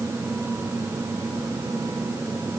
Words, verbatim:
(no speech)